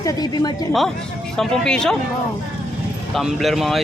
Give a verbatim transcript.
Sa T V mo dyan. Ha? sampung piso? Oo. Tumbler mga